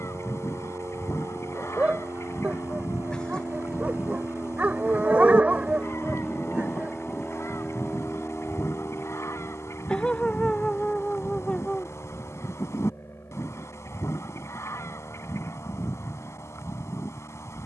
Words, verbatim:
(no speech)